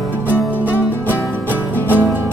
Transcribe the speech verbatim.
(no speech)